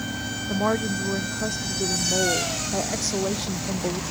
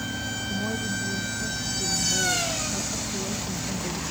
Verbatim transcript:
The margins were encrusted with mold, by exhalation from the